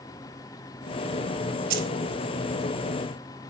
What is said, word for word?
(no speech)